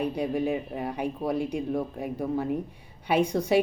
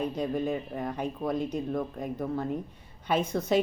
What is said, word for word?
high লেভেলের high কোয়ালিটির লোক, একদম মানে হাই সোসাইটি